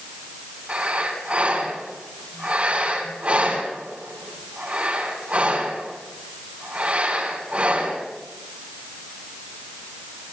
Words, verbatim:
(no speech)